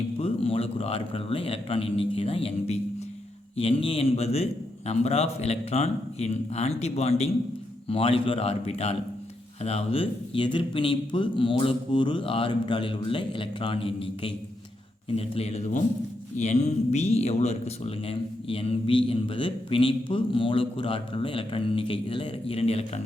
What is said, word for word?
அமைப்பு மூலக்கூறு ஆர்பிட்டால் உள்ள எலக்ட்ரான் எண்ணிக்கை தான் N b. Na என்பது number of electron in antibonding molecular orbital, அதாவது எதிர்ப்பிணைப்பு மூலக்கூறு ஆர்பிட்டாலில் உள்ள எலக்ட்ரான் எண்ணிக்கை. இந்த இடத்துல எழுதுவோம். N b எவ்வளோ இருக்குது சொல்லுங்கள். N b என்பது பிணைப்பு மூலக்கூறு ஆர்பிட்டாலில் உள்ள எலக்ட்ரான் எண்ணிக்கை. இதில் இரண்டு எலக்ட்ரான்